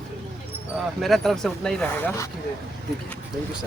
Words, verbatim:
मेरा तरफ से उतना ही रहेगा। Thank you sir.